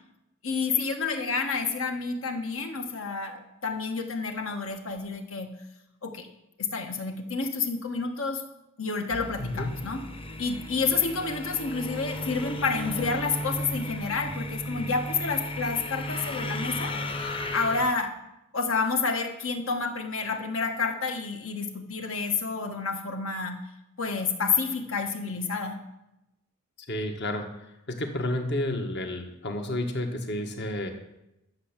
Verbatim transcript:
Y si ellos me lo llegaran a decir a mí también, o sea, también yo tener la madurez para decir de que, okey, está bien, o sea, de que tienes tus cinco minutos y ahorita lo platicamos, ¿no? Y y esos cinco minutos inclusive sirven para enfriar las cosas en general, porque es como ya puse las las cartas sobre la mesa, ahora, o sea, vamos a ver quién toma primer la primera carta y y discutir de eso de una forma, pues, pacífica y civilizada. Sí, claro. Es que, pues, realmente el el famoso dicho de que se dice